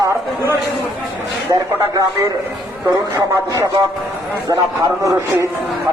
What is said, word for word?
দেড়কোটা গ্রামের তরুণ সমাজ সেবক জনাব হারুনুর রশিদ